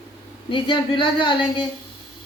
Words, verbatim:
नीचे हम चूल्हा जला लेंगे।